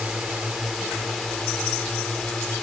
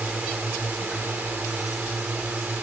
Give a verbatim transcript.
(no speech)